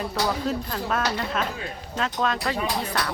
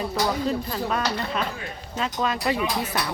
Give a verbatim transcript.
ตัวขึ้นทางบ้านนะคะหน้ากว้างก็อยู่ที่สาม